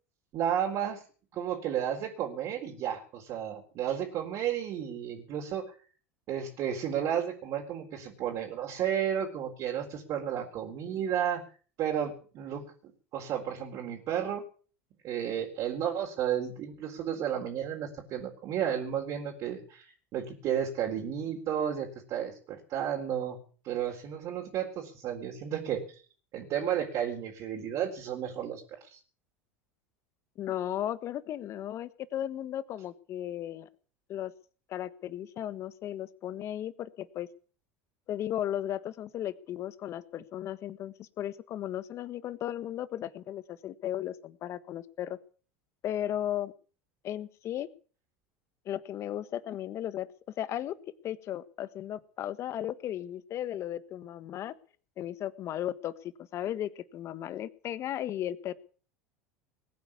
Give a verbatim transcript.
Nada más como que le das de comer y ya, o sea, le das de comer y incluso, este, si no le das de comer como que se pone grosero, como que ya no está esperando la comida, pero, Luke, o sea, por ejemplo, mi perro, eh, él no, o sea, él incluso desde la mañana no está pidiendo comida, él más bien lo que, lo que quiere es cariñitos, ya te está despertando, pero así no son los gatos, o sea, yo siento que en tema de cariño y fidelidad sí son mejor los perros. No, claro que no, es que todo el mundo como que los caracteriza o no sé, los pone ahí porque pues te digo, los gatos son selectivos con las personas, entonces por eso como no son así con todo el mundo, pues la gente les hace el feo y los compara con los perros. Pero en sí, lo que me gusta también de los gatos, o sea, algo que, de hecho, haciendo pausa, algo que dijiste de lo de tu mamá, se me hizo como algo tóxico, ¿sabes? De que tu mamá le pega y el perro